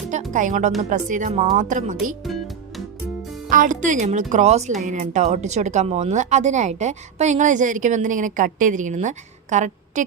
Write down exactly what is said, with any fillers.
Just കൈ കൊണ്ടൊന്ന് press ചെയ്താൽ മാത്രം മതി. അടുത്ത് നമ്മൾ ക്രോസ് ലൈൻ കേട്ടോ ഒട്ടിച്ചു കൊടുക്കാൻ പോകുന്നത്. അതിനായിട്ട് അപ്പോൾ നിങ്ങൾ വിചാരിക്കും എന്തിനാ ഇങ്ങനെ കട്ട് ചെയ്തിരിക്കണമെന്ന്, കറക്റ്റ്